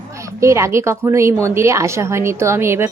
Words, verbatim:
এর আগে কখনো এই মন্দিরে আসা হয়নি, তো আমি এবার